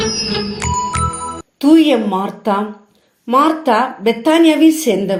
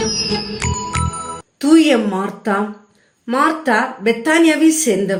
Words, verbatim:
தூய Martha. Martha பெத்தானியாவை சேர்ந்தவர்.